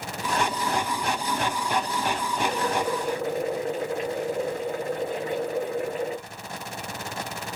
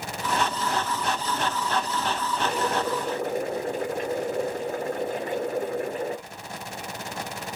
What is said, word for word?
(no speech)